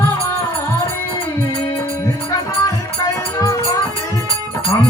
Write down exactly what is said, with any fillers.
हमारी